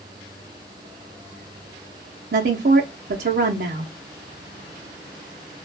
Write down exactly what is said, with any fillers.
Nothing for it but to run now.